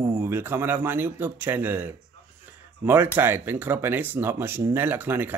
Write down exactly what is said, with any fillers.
Willkommen auf meinem YouTube-Channel. Mahlzeit, wenn gerade beim Essen hat man schnell eine Kleinigkeit.